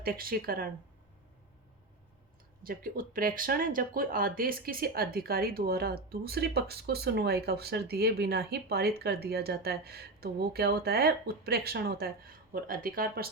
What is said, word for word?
प्रत्यक्षीकरण, जबकि उत्प्रेक्षण है जब कोई आदेश किसी अधिकारी द्वारा दूसरे पक्ष को सुनवाई का अवसर दिए बिना ही पारित कर दिया जाता है, तो वो क्या होता है, उत्प्रेक्षण होता है। और अधिकार